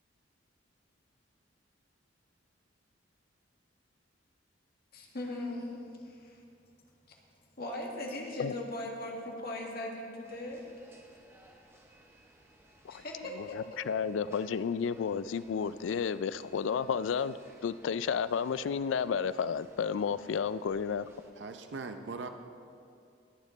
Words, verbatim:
Why? A gente trovou agora pro پایزدیم توده. هم کرده حاجی این یه بازی برده به خدا من حاضرم دوتایی شهروند باشیم این نبره فقط برای مافیا هم کاری نکن. پشمک ما را